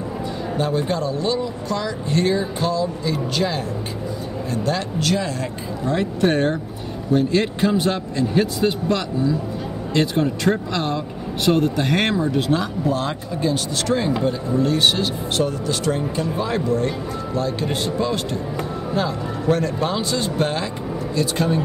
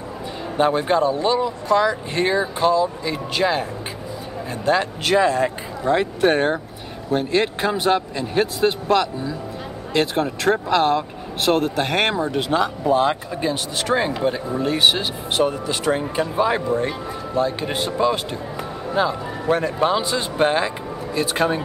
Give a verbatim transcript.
Now we've got a little part here called a jack. And that jack right there, when it comes up and hits this button, it's going to trip out so that the hammer does not block against the string, but it releases so that the string can vibrate like it is supposed to. Now, when it bounces back, it's coming